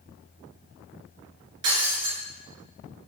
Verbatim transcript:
(no speech)